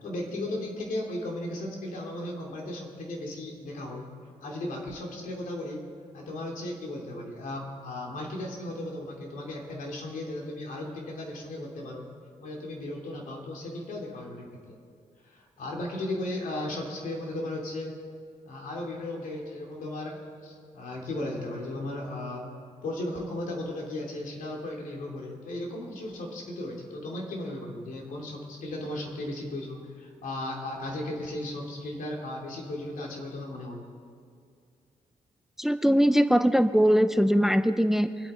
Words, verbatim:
তো ব্যক্তিগত দিক থেকে ওই কমিউনিকেশন স্কিলটা আমার মনে হয় কোম্পানিতে সব থেকে বেশি দেখা হয়। আর যদি বাকি সফট স্কিলের কথা বলি, আহ, তোমার হচ্ছে কি বলতে পারি, মাল্টিটাস্কিং হতে হবে তোমাকে, তোমাকে একটা কাজের সঙ্গে যাতে তুমি আরো তিনটা কাজ একসঙ্গে করতে পারো, মানে তুমি বিরক্ত না পাও, তো সেদিকটাও দেখা হয় অনেক ক্ষেত্রে। আর বাকি যদি বলি সফট স্কিলের মধ্যে তোমার হচ্ছে আহ, আরো বিভিন্ন মধ্যে রয়েছে, যেমন তোমার আহ, কি বলা যেতে পারে, যে তোমার আহ, পর্যবেক্ষণ ক্ষমতা কতটা কি আছে সেটার উপর এটা নির্ভর করে। তো এরকম কিছু সফট স্কিল রয়েছে। তো তোমার কি মনে হয় বন্ধু, যে কোন সফট স্কিলটা তোমার সব থেকে বেশি প্রয়োজন, আহ আহ, কাজের ক্ষেত্রে সেই সফট স্কিলটার বেশি প্রয়োজনীয়তা আছে বলে তোমার মনে হয়? আসলে তুমি যে কথাটা বলেছো যে মার্কেটিং এ